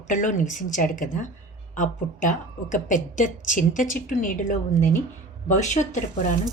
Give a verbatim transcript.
పుట్టలో నివసించాడు కదా. ఆ పుట్ట ఒక పెద్ద చింత చెట్టు నీడలో ఉందని భవిష్యోత్తర పురాణం